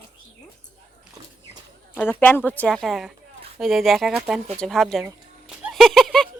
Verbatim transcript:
ওই তো প্যান পরছে একা একা, ওই যে একা একা প্যান পরছে, ভাব দেখো।